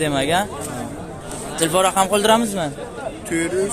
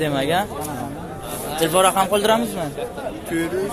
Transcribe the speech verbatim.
demagan. Telefon raqam qoldiramizmi?